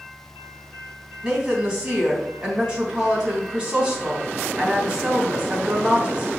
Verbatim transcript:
Nathan Nasir and Metropolitan Chrysostom and Anselmus and Donatus